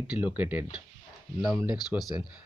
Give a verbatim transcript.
located. Now next question,